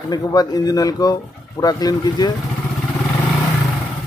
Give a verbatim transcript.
रखने के बाद इंजन ऑयल को पूरा क्लीन कीजिए।